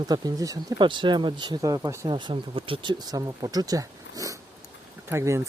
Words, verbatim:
Minuta pięćdziesiąt, nie patrzyłem od dzisiaj, to właśnie na samopoczucie, samopoczucie. Tak więc